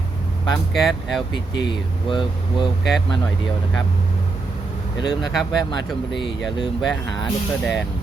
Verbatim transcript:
ปั๊มแก๊ส แอล พี จี เวิร์ลเวิร์ลแก๊สมาหน่อยเดียวนะครับอย่าลืมนะครับแวะมาชลบุรีอย่าลืมแวะหาดร.แดง